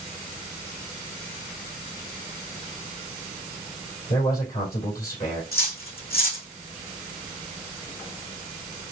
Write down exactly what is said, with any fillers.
There was a constable to spare.